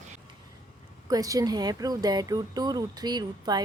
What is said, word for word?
question है prove that root two root three root five